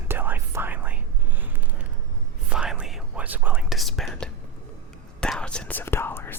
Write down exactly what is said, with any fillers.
until I finally, finally was willing to spend thousands of dollars